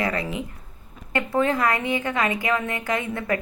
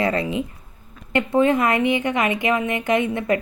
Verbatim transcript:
ഇറങ്ങി. എപ്പോഴും ഹാനിയൊക്കെ കാണിക്കാൻ വന്നേക്കാൾ ഇന്ന് പെട്ടെന്ന്